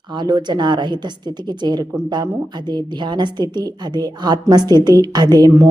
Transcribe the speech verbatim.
ఆలోచన రహిత స్థితికి చేరుకుంటాము. అదే ధ్యాన స్థితి, అదే ఆత్మస్థితి, అదే మో